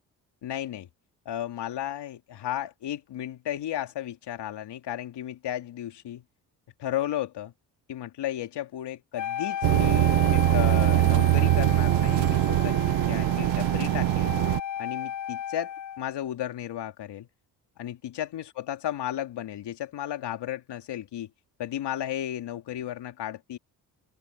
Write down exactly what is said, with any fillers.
नाही, नाही. अ, मला हा एक मिनिटही असा विचार आला नाही. कारण की मी त्याच दिवशी ठरवलं होतं, की म्हटलं याच्यापुढे कधीच मी एक अ, नोकरी करणार नाही. मी स्वतःची जी आहे नोकरी टाकेल आणि मी तिच्यात माझा उदरनिर्वाह करेल आणि तिच्यात मी स्वतःचा मालक बनेल. ज्याच्यात मला घाबरट नसेल, की कधी मला हे नोकरीवरनं काढतील.